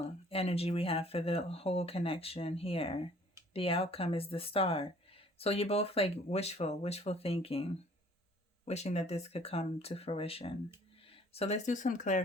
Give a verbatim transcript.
energy we have for the whole connection here. The outcome is the Star. So you're both like wishful, wishful thinking, wishing that this could come to fruition. So let's do some clarification.